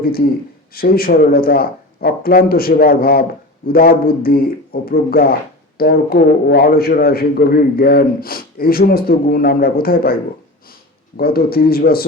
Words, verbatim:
প্রকৃতি, সেই সরলতা, অক্লান্ত সেবার ভাব, উদার বুদ্ধি ও প্রজ্ঞা, তর্ক ও আলোচনায় সেই গভীর জ্ঞান, এই সমস্ত গুণ আমরা কোথায় পাইব? গত তিরিশ বছর